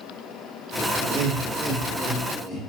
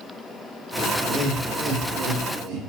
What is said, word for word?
(no speech)